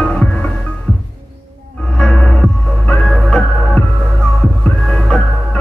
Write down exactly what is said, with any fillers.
(no speech)